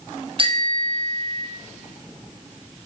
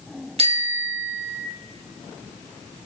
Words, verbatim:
(no speech)